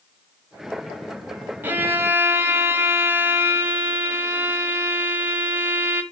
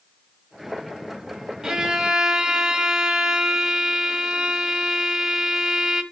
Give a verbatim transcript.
(no speech)